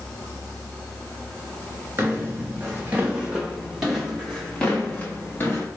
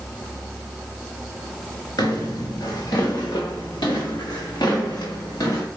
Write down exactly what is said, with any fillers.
(no speech)